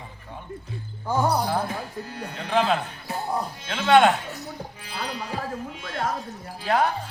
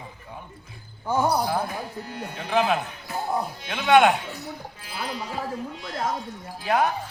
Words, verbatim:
என்ன மேல என்ன மேல ஆனா மகாராஜ முன்படி ஆகத்தில்லையா